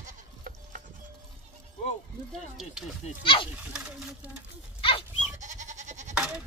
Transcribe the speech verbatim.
Wow. Stis, stis, stis, stis, stis.